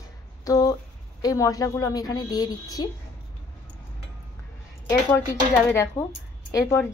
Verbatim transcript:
তো এই মশলাগুলো আমি এখানে দিয়ে দিচ্ছি। এরপর কী কী যাবে দেখো, এরপর